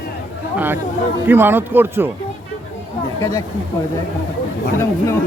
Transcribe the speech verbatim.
কি মানত করছো? দেখা যাক কি করা যায়।